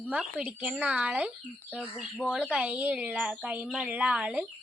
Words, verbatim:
പിടിക്കുന്ന ആള് ബോൾ കൈയുള്ള കൈമുള്ള ആള്